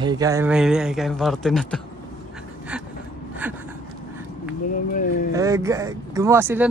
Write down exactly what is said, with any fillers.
Hikain mo ini, hikain party na to. Eh, gumawa sila